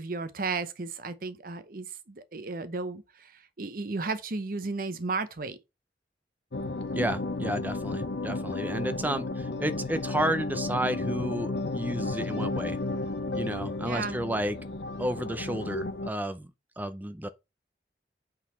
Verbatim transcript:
your task is, I think, uh, is the, uh, the y- y- you have to use in a smart way. Yeah, yeah, definitely, definitely. And it's um it's it's hard to decide who uses it in what way, you know, unless Yeah. you're like over the shoulder of of the